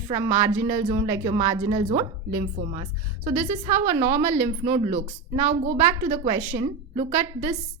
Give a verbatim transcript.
from marginal zone, like your marginal zone lymphomas. So this is how a normal lymph node looks. Now go back to the question. Look at this